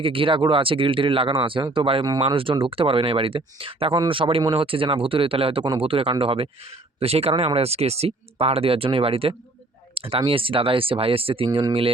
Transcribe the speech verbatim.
ঘিরা গুঁড়ো আছে, গ্রিল টিরিল লাগানো আছে, তো মানুষজন ঢুকতে পারবে না এই বাড়িতে। এখন সবারই মনে হচ্ছে যে না ভুতুরে, তাহলে হয়তো কোনো ভুতুরে কাণ্ড হবে। তো সেই কারণে আমরা আজকে এসেছি পাহাড় দেওয়ার জন্য এই বাড়িতে। তা আমি এসেছি, দাদা এসছে, ভাই এসছে, তিনজন মিলে